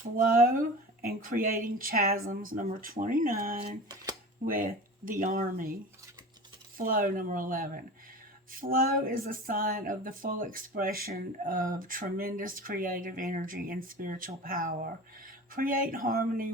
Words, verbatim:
Flow and Creating Chasms, number twenty-nine, with the Army. Flow, number eleven. Flow is a sign of the full expression of tremendous creative energy and spiritual power. Create harmony